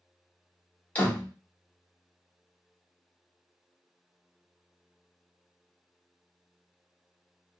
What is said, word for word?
(no speech)